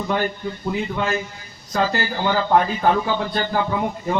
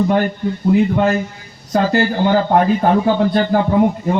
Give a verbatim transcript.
ભાઈ પુનિતભાઈ સાથે જ અમારા પારડી તાલુકા પંચાયતના પ્રમુખ એવા